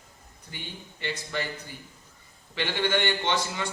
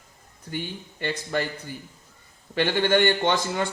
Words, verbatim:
Three x by three. पहले तो बता ये cos इनवर्स